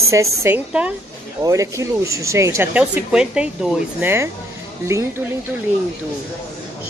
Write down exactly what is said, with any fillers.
sessenta. Olha que luxo, gente. Até o cinquenta e dois, né? Lindo, lindo, lindo.